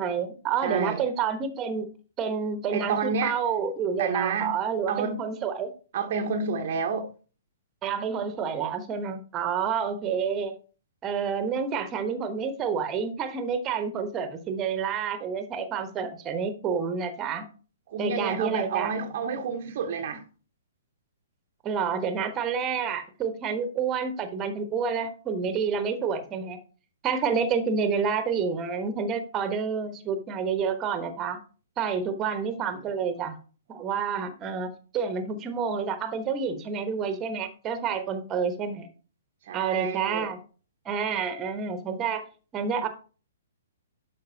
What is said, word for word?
อ๋อใช่เดี๋ยวนะเป็นตอนที่เป็นเป็นเป็นนางแต่ตอนเนี้ยขี้เถ้าอยู่ในแต่นะตอหอหรือว่าเอาเป็นคนสวยเอาเป็นคนสวยแล้วแล้วเป็นคนสวยแล้วใช่ไหมอ๋อโอเคเออเนื่องจากฉันเป็นคนไม่สวยถ้าฉันได้กลายเป็นคนสวยแบบซินเดอเรลล่าฉันจะใช้ความสวยของฉันให้คุ้มนะจ๊ะคุ้มยังไงโดยการเอาแบบเอาที่อะไรจ๊ะ ให้เอาให้คุ้มสุดเลยนะหรอเดี๋ยวนะตอนแรกอ่ะคือฉันอ้วนปัจจุบันฉันอ้วนแล้วหุ่นไม่ดีแล้วไม่สวยใช่ไหมถ้าฉันได้เป็นซินเดอเรลล่าตัวอย่างนั้นฉันจะออเดอร์ชุดมาเยอะๆก่อนนะคะใส่ทุกวันไม่ซ้ำกันเลยจ้ะเพราะว่าเออเปลี่ยนมันทุกชั่วโมงเลยจ้ะเอาเป็นเจ้าหญิงใช่ไหมรวยใช่ไหมเจ้าชายปนเปื้อนใช่ไหมใชเอาเลยจ้า่อ่าอ่าฉันจะฉันจะ